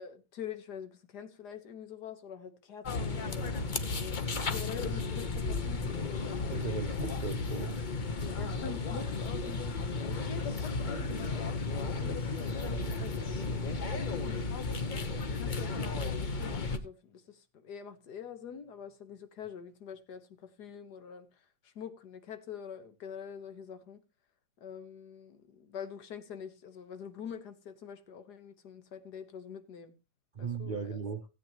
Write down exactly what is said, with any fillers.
Äh, theoretisch, weil du ein bisschen kennst, vielleicht irgendwie sowas. Oder halt Oh, Kerzen ja, voll oder natürlich. generell irgendwie Spritzer versuchen oder Also halt. das Buch das so. Ja, stimmt. Noch ist auch so. Das kannst du auch zum Beispiel auch so theoretisch gar nicht feststellen. Kannst du auch machen. Also, das ist, eher macht es eher Sinn, aber es ist halt nicht so casual, wie zum Beispiel jetzt ein Parfüm oder ein Schmuck, eine Kette oder generell solche Sachen. Ähm, weil du schenkst ja nicht, also weil so eine Blume kannst du ja zum Beispiel auch irgendwie zum zweiten Date oder so mitnehmen. Weißt Mhm, du? Ja, Weil es, genau.